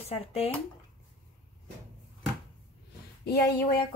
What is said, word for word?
sartén y ahí voy a